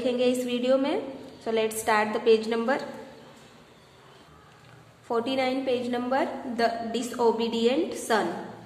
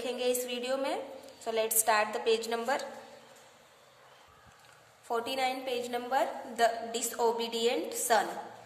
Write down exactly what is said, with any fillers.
देखेंगे इस वीडियो में। So let's start the page number forty nine, page number the डिसओबीडिएंट sun.